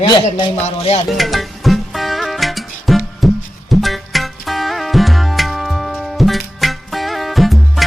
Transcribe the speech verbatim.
આગળ નહીં મારો રે આ